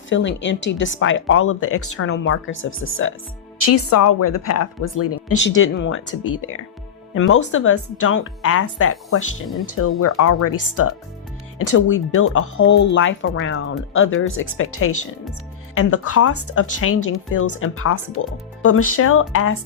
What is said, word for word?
feeling empty despite all of the external markers of success. She saw where the path was leading and she didn't want to be there. And most of us don't ask that question until we're already stuck, until we've built a whole life around others' expectations. And the cost of changing feels impossible. But Michelle asked